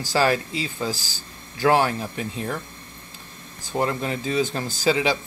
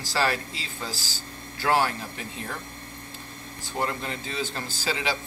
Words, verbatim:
inside E F U S drawing up in here. So what I'm going to do is I'm going to set it up